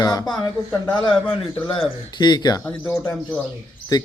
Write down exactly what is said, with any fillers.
ਭਾਵੇਂ ਕੋਈ ਕੰਡਾ ਲਾਵੇ ਭਾਵੇਂ ਲੀਟਰ ਲਾਵੇ। ਠੀਕ ਆ ਹਾਂਜੀ, ਦੋ ਟਾਈਮ ਚਵਾਵੇ।